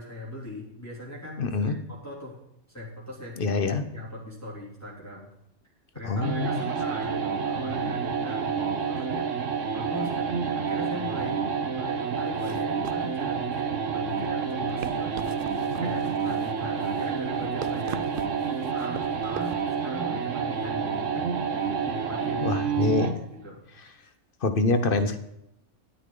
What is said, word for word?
saya beli, biasanya kan save Mhm. foto tuh, save foto, save Iya video, iya. di-upload di story Instagram. Ternyata nggak Oh. selesai awalnya dengan fotonya bagus katanya. Akhirnya saya mulai mulai tertarik, wah ini gimana cara bikin lebih kreatif di story. Akhirnya ketertarikan, akhirnya dari belajar-belajar, eee, malah sekarang lebih ketagihan jadi jadi makin Wah, ini gitu. hobinya keren sih.